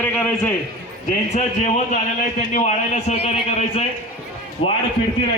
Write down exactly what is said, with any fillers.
करायचंय. ज्यांचं जेवण झालेलं आहे त्यांनी वाढायला सहकार्य करायचंय. वाढ फिरती